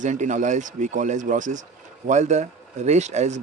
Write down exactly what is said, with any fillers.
present in alleles we call as process, while the rest as